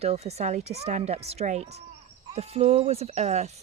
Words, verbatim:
still for Sally to stand up straight. The floor was of earth,